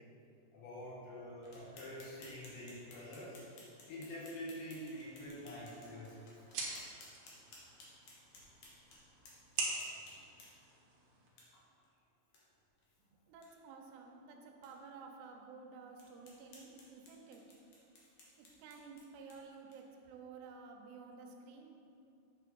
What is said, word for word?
about uh, after seeing the equalizer, it definitely it will nice to yourself. That's awesome. That's the power of a good uh, storytelling, isn't it? It can inspire you to explore uh, beyond the screen.